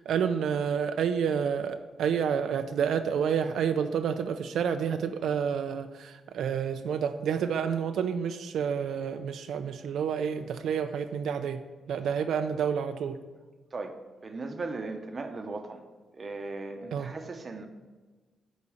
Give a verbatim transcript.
قالوا ان اي اي اعتداءات او اي اي بلطجه هتبقى في الشارع دي هتبقى آه، اسمه ايه ده، دي هتبقى امن وطني، مش آه، مش مش اللي هو ايه داخليه وحاجات من دي عاديه، لا ده هيبقى امن دوله على طول. طيب بالنسبة للانتماء للوطن، إيه انت اه حاسس ان